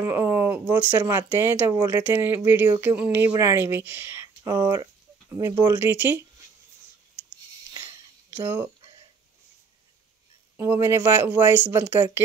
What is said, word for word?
बहुत शर्माते हैं, तो बोल रहे थे वीडियो क्यों नहीं बनानी भी, और मैं बोल रही थी तो वो मैंने वॉइस बंद करके